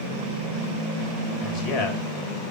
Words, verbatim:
As yet,